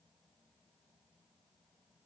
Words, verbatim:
(no speech)